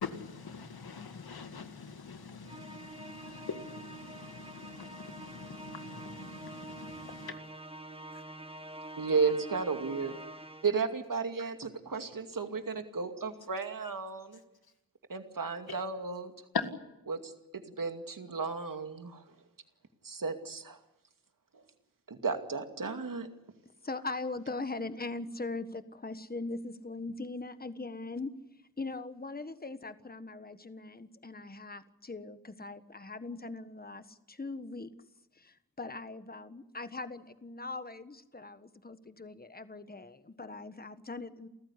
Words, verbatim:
Yeah, it's kind of weird. Did everybody answer the question? So we're gonna go around and find out what's. It's been too long since. Dot dot dot. So I will go ahead and answer the question. This is Glendina again. You know, one of the things I put on my regiment, and I have to, because I, I haven't done it in the last two weeks, but I've um, I haven't acknowledged that I was supposed to be doing it every day, but I've I've done it